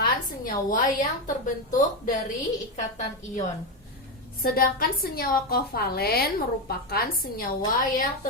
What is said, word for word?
senyawa yang terbentuk dari ikatan ion. Sedangkan senyawa kovalen merupakan senyawa yang terbentuk